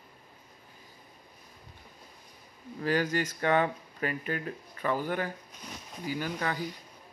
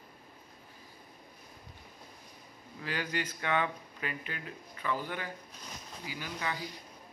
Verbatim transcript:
Where ये इसका printed trouser है, लिनन का ही।